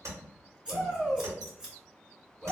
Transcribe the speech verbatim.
(no speech)